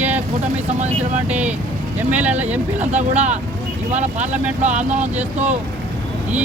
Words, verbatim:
కూటమికి సంబంధించినటువంటి ఎమ్మెల్యేల ఎంపీలంతా కూడా ఇవాళ పార్లమెంట్లో ఆందోళన చేస్తూ